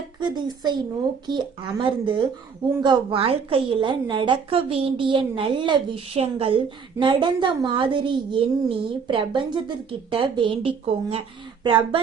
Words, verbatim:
கிழக்கு திசை நோக்கி அமர்ந்து உங்க வாழ்க்கையில நடக்க வேண்டிய நல்ல விஷயங்கள் நடந்த மாதிரி எண்ணி பிரபஞ்சத்திற்கிட்ட வேண்டிக்கோங்க. பிரபஞ்ச